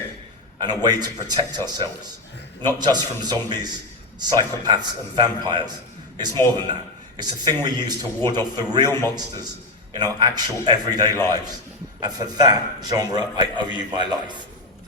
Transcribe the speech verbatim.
and a way to protect ourselves, not just from zombies, psychopaths and vampires. It's more than that. It's a thing we use to ward off the real monsters in our actual everyday lives. And for that genre, I owe you my life.